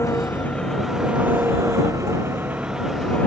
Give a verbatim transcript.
(no speech)